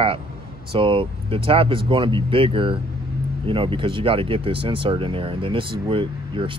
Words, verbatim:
tap. So the tap is going to be bigger, you know, because you got to get this insert in there, and then this is what your